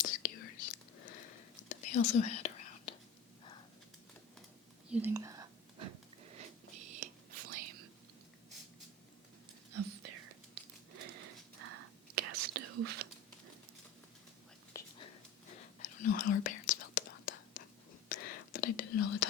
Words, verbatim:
skewers that they also had around um, using the, the flame of their uh, gas stove, which I don't know how our parents felt about that, but I did it all the time.